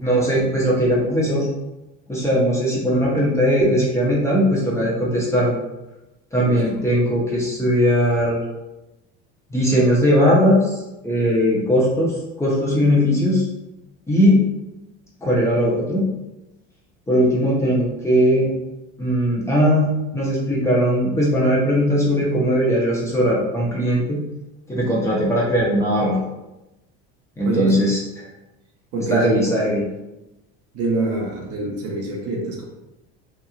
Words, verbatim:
No sé, pues lo que diga el profesor. O sea, no sé si pone una pregunta de, de seguridad mental, pues toca contestarla. También tengo que estudiar diseños de barras, eh, costos, costos y beneficios. Y, ¿cuál era lo otro? Por último, tengo que, mm, ah, nos explicaron, pues van a haber preguntas sobre cómo debería yo asesorar a un cliente que me contrate para crear una barra. Oye, Entonces, esa porque es la eso lista de... de la, del servicio al cliente es